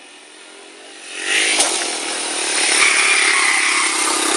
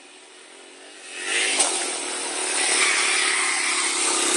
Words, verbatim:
(no speech)